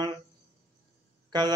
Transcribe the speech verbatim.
call